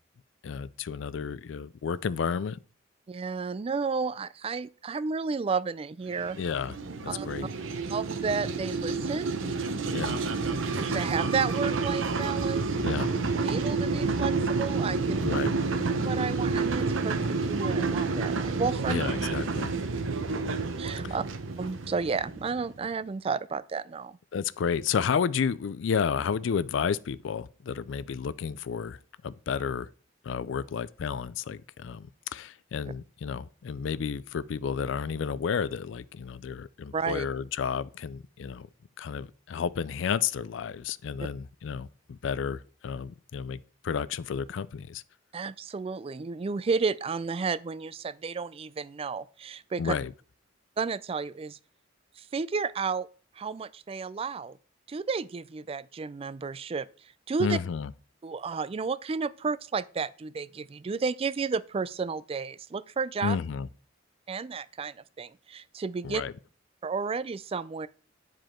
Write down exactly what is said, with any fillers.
uh, to another uh, work environment? Yeah, no, I, I I'm really loving it here. Yeah, that's Uh, great. love that they listen. To have that work-life balance, Yeah, I'm able to be flexible, I can right. do what I want. I mean, it's perfect. Who wouldn't want that? Well, for Yeah, me. exactly. Um, so yeah, I don't I haven't thought about that, no. That's great. So how would you yeah, how would you advise people that are maybe looking for a better, uh, work-life balance? Like, um, and, you know, and maybe for people that aren't even aware that, like, you know, their Right. employer or job can, you know, kind of help enhance their lives and then, you know, better, um, you know, make production for their companies. Absolutely. You you hit it on the head when you said they don't even know. Because Right. I'm gonna tell you is figure out how much they allow. Do they give you that gym membership? Do they Mhm. uh, you know, what kind of perks like that do they give you? Do they give you the personal days? Look for jobs Mhm. and that kind of thing to begin Right. already somewhere.